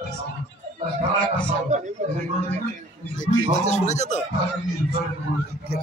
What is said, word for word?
শুনেছো তো?